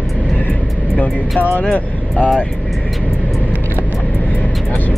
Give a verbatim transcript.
Gonna get caught up. Alright.